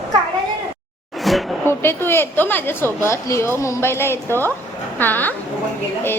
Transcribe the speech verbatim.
कुठे तू येतो माझ्यासोबत लिओ? मुंबईला येतो? हा